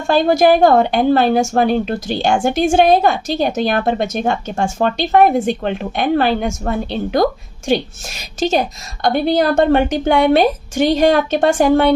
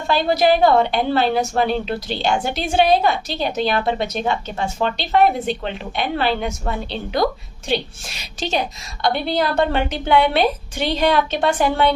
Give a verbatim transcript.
Five हो जाएगा और n minus one into three as it is रहेगा, ठीक है। तो यहाँ पर बचेगा आपके पास forty five is equal to n minus one into three, ठीक है। अभी भी यहाँ पर मल्टीप्लाई में थ्री है आपके पास n माइनस